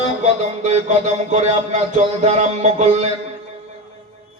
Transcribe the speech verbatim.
কদম দুই কদম করে আপনার চলতে আরম্ভ করলেন।